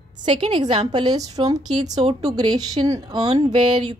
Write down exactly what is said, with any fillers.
Second example is from Keats' Ode to Gratian Urn, where you